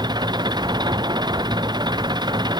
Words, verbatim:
(no speech)